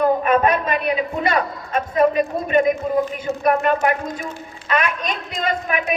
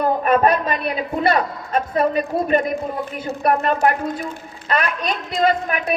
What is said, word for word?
આભાર માની અને પુનઃ આપ સૌને ખૂબ હૃદયપૂર્વકની શુભકામનાઓ પાઠવું છું. આ એક દિવસ માટે